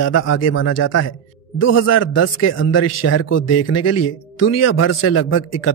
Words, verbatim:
ज्यादा आगे माना जाता है। दो हज़ार दस के अंदर इस शहर को देखने के लिए दुनिया भर से लगभग